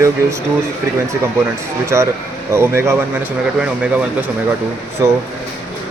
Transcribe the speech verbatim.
gives two frequency components which are uh, omega one minus omega two and omega one plus omega two. So